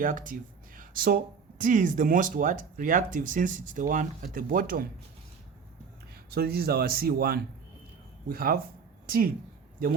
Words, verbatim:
reactive. So T is the most what? Reactive, since it's the one at the bottom. So this is our C one. We have T, the